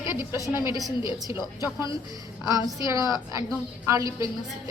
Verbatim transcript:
ডিপ্রেশনের মেডিসিন দিয়েছিল যখন সিয়ারা একদম আর্লি প্রেগনেন্সিতে।